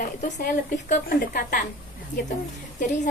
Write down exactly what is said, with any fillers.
Itu saya lebih ke pendekatan gitu. Jadi